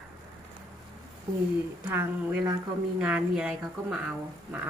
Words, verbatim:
มีทางเวลาเขามีงานมีอะไรเขาก็มาเอามาเอา